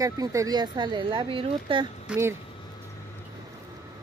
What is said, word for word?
Carpintería sale la viruta, mire.